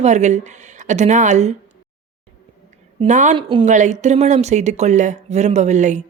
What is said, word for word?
வார்கள். அதனால் நான் உங்களை திருமணம் செய்து கொள்ள விரும்பவில்லை.